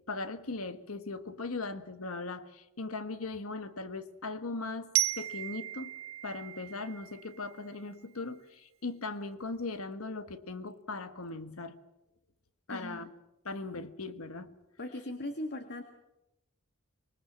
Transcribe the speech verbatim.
pagar alquiler, que si ocupo ayudantes, bla, bla, bla. En cambio yo dije, bueno, tal vez algo más pequeñito para empezar, no sé qué pueda pasar en el futuro, y también considerando lo que tengo para comenzar, para, para invertir, ¿verdad? Porque siempre es importante